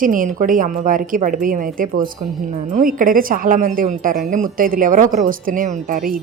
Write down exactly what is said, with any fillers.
నేను కూడా ఈ అమ్మవారికి వడిబియ్యం అయితే పోసుకుంటున్నాను. ఇక్కడైతే చాలా మంది ఉంటారండి, ముత్తైదులు ఎవరో ఒకరు వస్తూనే ఉంటారు.